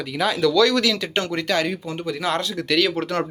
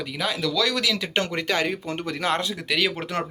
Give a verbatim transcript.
பார்த்தீங்கன்னா இந்த ஓய்வூதியம் திட்டம் குறித்த அறிவிப்பு வந்து பார்த்தீங்கன்னா அரசுக்கு தெரியப்படுத்தணும்